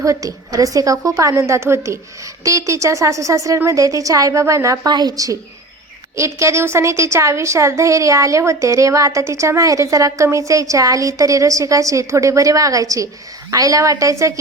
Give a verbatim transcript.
होती. रसिका खूप आनंदात होती. ती तिच्या सासू सासऱ्यांमध्ये तिच्या आईबाबांना पाहायची. इतक्या दिवसांनी तिच्या आयुष्यात धैर्य आले होते. रेवा आता तिच्या माहेरी जरा कमीच यायच्या. आली तरी रसिकाची थोडी बरी वागायची. आईला वाटायचं की